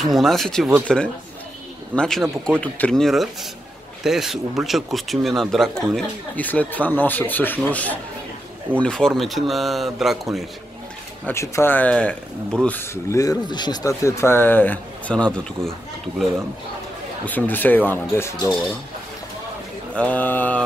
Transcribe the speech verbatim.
монасите вътре, начина по който тренират, те обличат костюми на дракони и след това носят всъщност униформите на драконите. Значи това е Брус Ли, различни статии, това е цената тук, като гледам. осемдесет юана, десет долара. А,